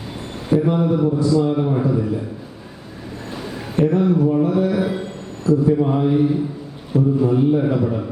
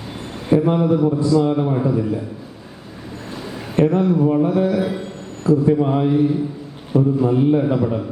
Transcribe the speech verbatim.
എന്നാലത് കുറച്ച് കാലമായിട്ടതില്ല. എന്നാൽ വളരെ കൃത്യമായി ഒരു നല്ല ഇടപെടൽ